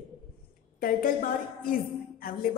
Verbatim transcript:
Turtle bar is available